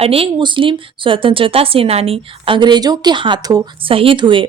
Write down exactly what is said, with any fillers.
अनेक मुस्लिम स्वतंत्रता सेनानी अंग्रेजों के हाथों शहीद हुए।